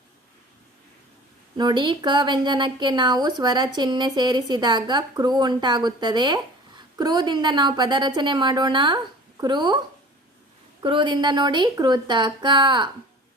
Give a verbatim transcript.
ನೋಡಿ, ಕ ವ್ಯಂಜನಕ್ಕೆ ನಾವು ಸ್ವರ ಚಿಹ್ನೆ ಸೇರಿಸಿದಾಗ ಕೃ ಉಂಟಾಗುತ್ತದೆ. ಕೃದಿಂದ ನಾವು ಪದ ರಚನೆ ಮಾಡೋಣ. ಕೃ ಕೃದಿಂದ ನೋಡಿ ಕೃತಕ,